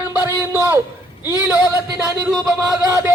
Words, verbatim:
പറയുന്നു ഈ ലോകത്തിന് അനുരൂപമാകാതെ